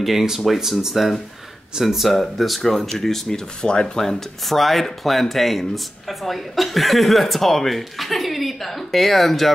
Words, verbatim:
Gaining some weight since then, since uh, this girl introduced me to fried plant fried plantains. That's all you. That's all me. I don't even eat them. And